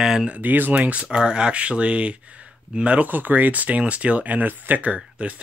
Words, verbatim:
And these links are actually medical grade stainless steel, and they're thicker. They're thick